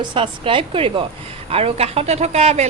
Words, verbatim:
subscribe কৰিব আৰু কাষতে থকা বেল